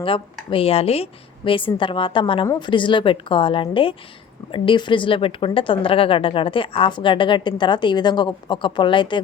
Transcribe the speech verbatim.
వేయాలి. వేసిన తర్వాత మనము ఫ్రిడ్జ్లో పెట్టుకోవాలండి. డీప్ ఫ్రిడ్జ్లో పెట్టుకుంటే తొందరగా గడ్డ కడతాయి. హాఫ్ గడ్డ కట్టిన తర్వాత ఈ విధంగా ఒక ఒక పొల్ల అయితే